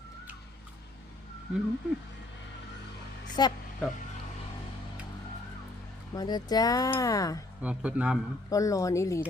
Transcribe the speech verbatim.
แซ่บมาเด้อจ้าลองทดน้ำร้อนๆอีหลี